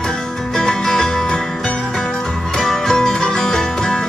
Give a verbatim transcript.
(no speech)